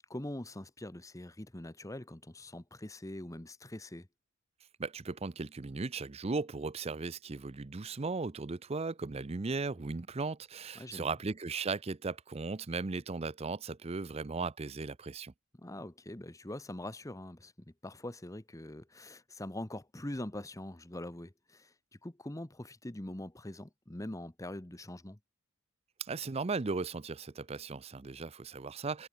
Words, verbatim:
Comment on s'inspire de ces rythmes naturels quand on se sent pressé ou même stressé? Bah, tu peux prendre quelques minutes chaque jour pour observer ce qui évolue doucement autour de toi, comme la lumière ou une plante. Ouais, Se j'aime bien. rappeler que chaque étape compte, même les temps d'attente, ça peut vraiment apaiser la pression. Ah OK, bah, tu vois, ça me rassure, hein, parce que mais parfois c'est vrai que ça me rend encore plus impatient, je dois l'avouer. Du coup, comment profiter du moment présent, même en période de changement? Ah, c'est normal de ressentir cette impatience, hein, déjà, faut savoir ça.